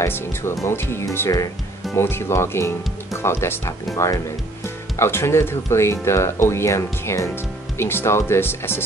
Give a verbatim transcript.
into a multi-user, multi-logging cloud desktop environment. Alternatively, the O E M can install this as a